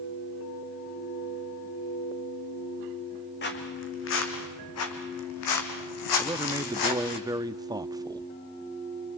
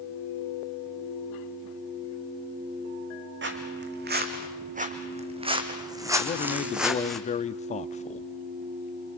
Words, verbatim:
The letter made the boy very thoughtful.